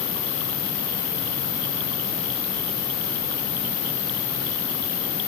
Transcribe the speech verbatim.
(no speech)